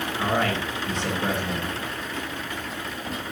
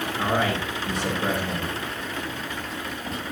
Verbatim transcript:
All right, he said grudgingly.